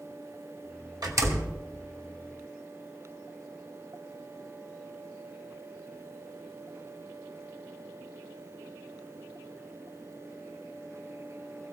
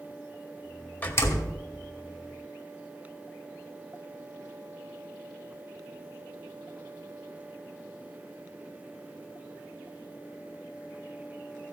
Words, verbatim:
(no speech)